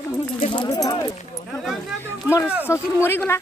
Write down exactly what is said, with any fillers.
मोर ससुर मरी गला